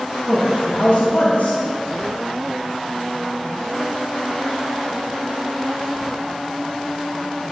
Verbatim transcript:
Okay, how's the place?